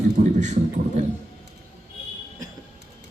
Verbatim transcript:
পরিবেশন করবেন।